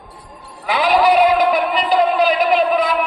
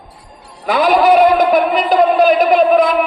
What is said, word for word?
నాలుగో రౌండ్ పన్నెండు వందల అడుగుల దూరాన్ని